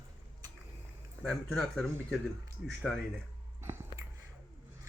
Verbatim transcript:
Ben bütün haklarımı bitirdim. Üç taneyle.